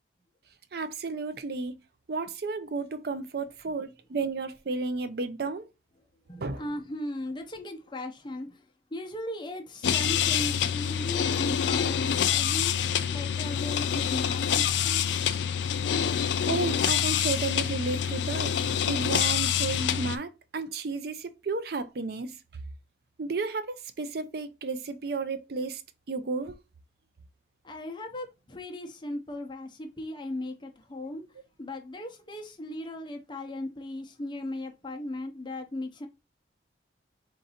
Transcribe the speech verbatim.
Absolutely. What's your go to comfort food when you're feeling a bit down? Uh, hmm, that's a good question. Usually it's something like a really good mac and Oh, I can totally relate to that. A warm, cold mac and cheese is a pure happiness. Do you have a specific recipe or a place you go? I have a pretty simple recipe I make at home, but there's this little Italian place near my apartment that makes an